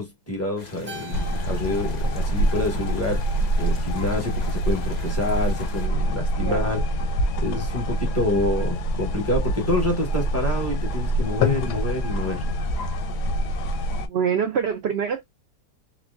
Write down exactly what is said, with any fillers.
tirados alrededor, así fuera de su lugar en el gimnasio, porque se pueden tropezar, se pueden lastimar. Es un poquito complicado porque todo el rato estás parado y te tienes que mover y mover y mover. Bueno, pero primero